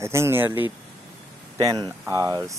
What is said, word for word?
I think nearly ten hours.